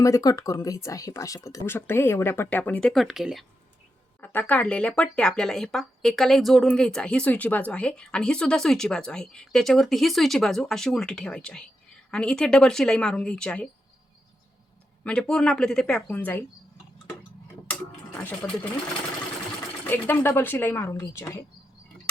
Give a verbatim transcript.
मध्ये कट करून घ्यायचं आहे. अशा पद्धतीने होऊ शकतं. हे एवढ्या पट्ट्या आपण इथे कट केल्या. आता काढलेल्या पट्ट्या आपल्याला हे पा एकाला एक जोडून घ्यायचा. ही सुईची बाजू आहे आणि ही सुद्धा सुईची बाजू आहे. त्याच्यावरती ही सुईची बाजू अशी उलटी ठेवायची आहे आणि इथे डबल शिलाई मारून घ्यायची आहे, म्हणजे पूर्ण आपलं तिथे पॅक होऊन जाईल. अशा पद्धतीने एकदम डबल शिलाई मारून घ्यायची आहे.